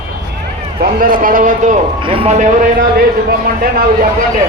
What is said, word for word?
తొందర పడవద్దు. మిమ్మల్ని ఎవరైనా లేచి పొమ్మంటే నాకు చెప్పండి.